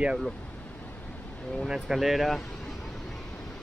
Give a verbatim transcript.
Diablo. Una escalera.